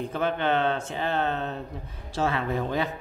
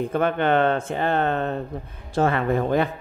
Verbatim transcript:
Các bác sẽ cho hàng về hộ nhé.